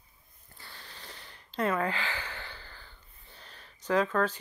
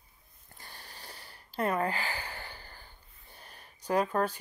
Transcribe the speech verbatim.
Anyway, so of course